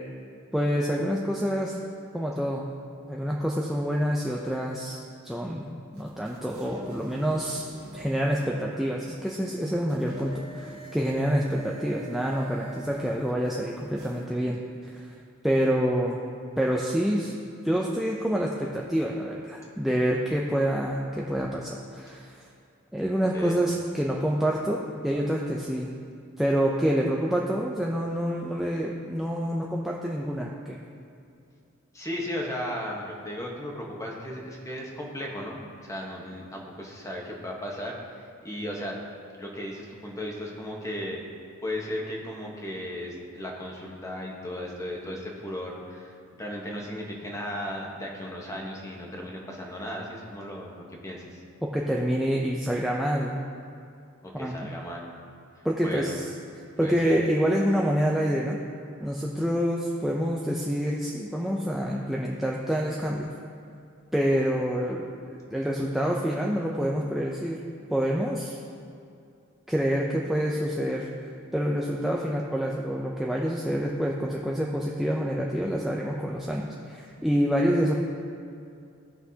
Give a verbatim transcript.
Pues algunas cosas, como todo, algunas cosas son buenas y otras son no tanto, o por lo menos generan expectativas. Es que ese es, ese es el mayor punto, que generan expectativas. Nada nos garantiza que algo vaya a salir completamente bien. Pero, pero sí, yo estoy como a la expectativa, la verdad, de ver qué pueda, qué pueda pasar. Hay algunas cosas que no comparto y hay otras que sí. Pero ¿qué? ¿Le preocupa todo? O sea, no, no, no, le, no, no comparte ninguna. ¿Qué? Sí, sí, o sea, lo que te digo que me preocupa es que es, que es complejo, ¿no? O sea, no, n- tampoco se sabe qué pueda pasar. Y, o sea, lo que dices, tu punto de vista es como que puede ser que como que es- la consulta y todo esto, de- todo este furor realmente no signifique nada de aquí a unos años y no termine pasando nada, así es como lo, lo que piensas, O que termine y salga mal. o que Juan. salga mal. Porque Bueno, pues, puede ser. porque igual es una moneda al aire, ¿no? Nosotros podemos decir, sí, vamos a implementar tales cambios, pero el resultado final no lo podemos predecir. Podemos creer que puede suceder, pero el resultado final o, las- o lo que vaya a suceder después, consecuencias positivas o negativas, las sabremos con los años. Y varios de esos